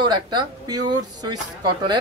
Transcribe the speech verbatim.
একটা pure Swiss কটনের